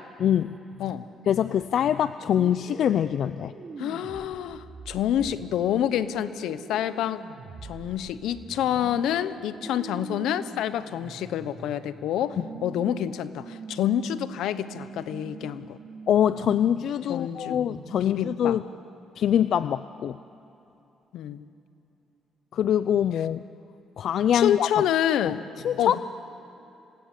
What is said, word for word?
음. 어. 그래서 그 쌀밥 정식을 먹이면 돼. 정식 너무 괜찮지. 쌀밥 정식. 이천은 이천 장소는 쌀밥 정식을 먹어야 되고. 어 너무 괜찮다. 전주도 가야겠지. 아까 내 얘기한 거. 어 전주도 전주, 전주도 비빔밥, 비빔밥 먹고. 음. 그리고 뭐 광양 춘천은 춘천? 어,